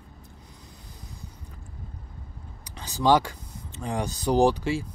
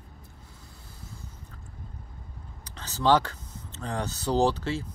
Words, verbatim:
Смак солодкий.